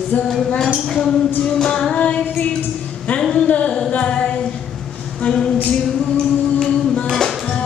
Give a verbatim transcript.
The lamp come to my feet and the light unto my